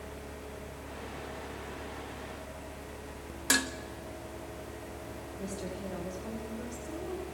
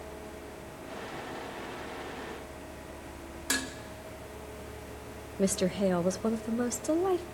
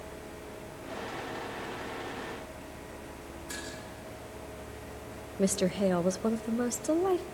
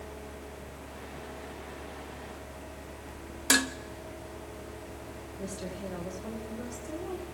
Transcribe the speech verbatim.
Mister Hale was one of the most delightful